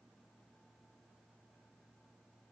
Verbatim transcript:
(no speech)